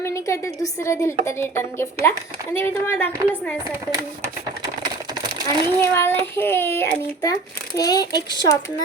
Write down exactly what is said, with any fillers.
मी काहीतरी दुसरं दिलं तर रिटर्न गिफ्टला आणि मी तुम्हाला दाखवलंच नाही सर. आणि हे वाला हे आणि इथं हे एक शॉपनं